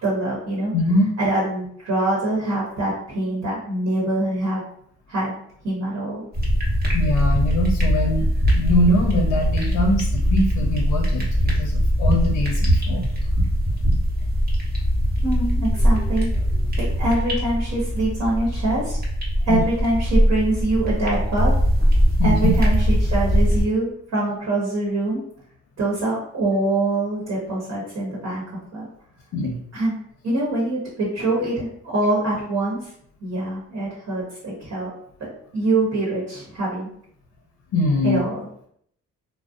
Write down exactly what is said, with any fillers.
the love, you know. Mhm. And I'd rather have that pain that never have had him at all. Yeah, you know, so when you know when that day comes, the grief will be worth it because of all the days before. Hmm, exactly. Like every time she sleeps on your chest, every time she brings you a dead bug, every time she judges you from across the room, those are all deposits in the bank of love. Like, and you know, when you d- withdraw it all at once, yeah, it hurts like hell, but you'll be rich having it Hmm. all.